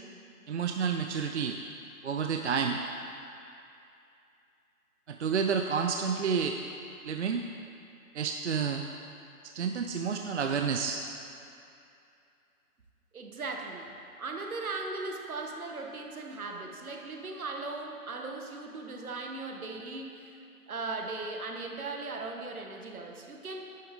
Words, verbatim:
emotional maturity over the time. Uh, together, constantly living test uh, strengthens emotional awareness. Exactly. Another angle is personal routines and habits. Like living alone allows you to design your daily uh, day and entirely around your energy levels. You can